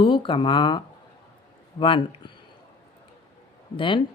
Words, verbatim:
two comma one, then